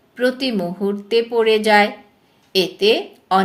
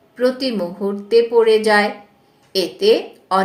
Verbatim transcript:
প্রতি মুহূর্তে পড়ে যায়। এতে